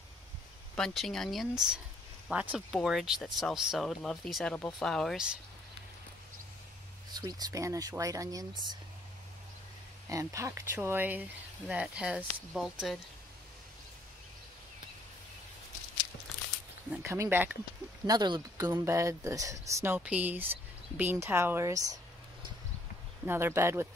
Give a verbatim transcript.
bunching onions, lots of borage that's self-sowed. Love these edible flowers. Sweet Spanish white onions, and pak choi that has bolted. And then coming back, another legume bed, the snow peas, bean towers, another bed with